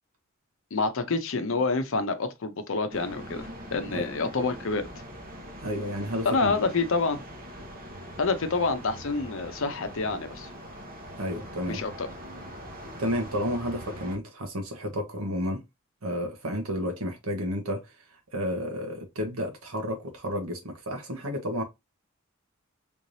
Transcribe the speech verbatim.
ما اعتقدش ان هو ينفع ان ابقى ادخل بطولات يعني وكده، لان يعتبر كبرت. ايوه يعني هدفك انا ان. هدفي طبعا هدفي طبعا تحسين صحتي يعني بس، ايوه مش تمام. اكتر. تمام، طالما هدفك ان انت تحسن صحتك عموما، آه، فانت دلوقتي محتاج ان انت آه، تبدأ تتحرك وتحرك جسمك، فاحسن حاجة طبعا